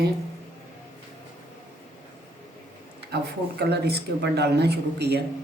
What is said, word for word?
अब food colour इसके ऊपर डालना शुरू किया।